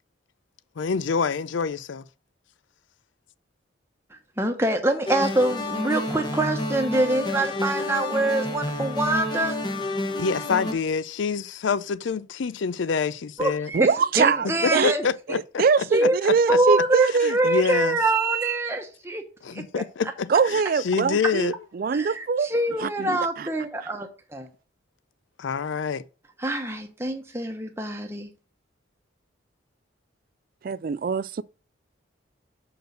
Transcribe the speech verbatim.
Well, enjoy, enjoy yourself. Okay, let me ask a real quick question. Did anybody find out where is wonderful Wanda? Yes, I did. She's substitute teaching today, she said. Woo, She child. did. There she She did it. She pulled the did it. trigger Yes, on it. She did. Go ahead. she Wealthy, did. wonderful She went Wanda. out there. Okay. All right. All right. Thanks, everybody. Have an awesome